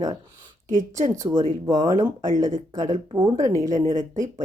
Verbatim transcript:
kitchen சுவரில் வானம் அல்லது கடல் போன்ற நீல நிறத்தை